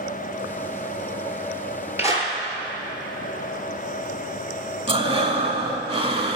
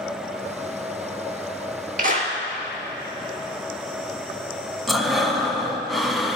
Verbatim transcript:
(no speech)